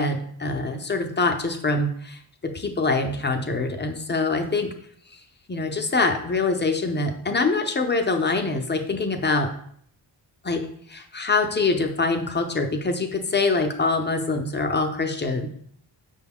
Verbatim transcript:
uh, sort of thought just from the people I encountered. And so I think, you know, just that realization that, and I'm not sure where the line is, like thinking about, like, how do you define culture? Because you could say like all Muslims are all Christian,